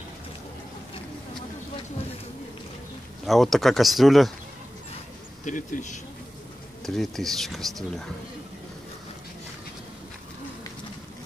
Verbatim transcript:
А вот такая кастрюля? Три тысячи. Три тысячи кастрюля.